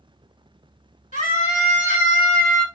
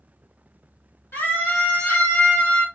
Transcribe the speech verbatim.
(no speech)